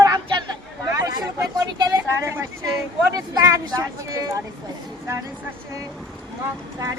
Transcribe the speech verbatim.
पाचशे रुपये कोणी केले साडेपाचशे कोणी साडेसातशे साडेसातशे मग